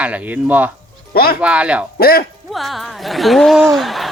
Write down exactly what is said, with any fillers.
ล่ะเห็นบ่ว่าแล้วแม่โอ้